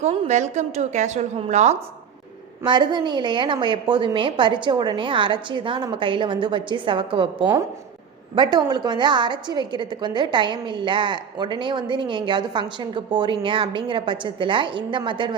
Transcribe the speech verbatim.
Welcome to casual home vlogs. மருதாணி இலையை நம்ம எப்போதுமே பறித்த உடனே அரைச்சி தான் நம்ம கையில் வந்து வச்சு செவக்க வைப்போம். பட் உங்களுக்கு வந்து அரைச்சி வைக்கிறதுக்கு வந்து டைம் இல்லை, உடனே வந்து நீங்கள் எங்கேயாவது ஃபங்க்ஷனுக்கு போகிறீங்க அப்படிங்கிற பட்சத்தில் இந்த மெத்தட்